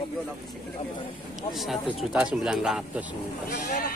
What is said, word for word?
satu juta sembilan ratus.